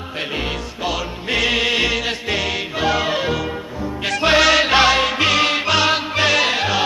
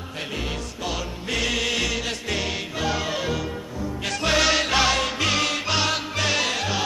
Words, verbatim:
Feliz con mi destino, mi escuela y mi bandera.